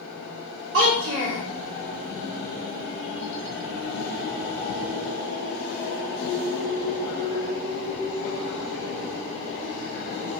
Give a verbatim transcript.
Enter.